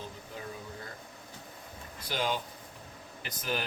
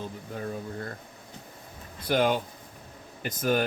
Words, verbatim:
A little bit better over here. So it's the